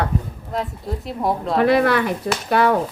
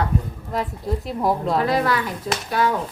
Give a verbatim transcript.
ว่าสิจุดสิบหกดอกก็เลยว่าให้จุดเก้า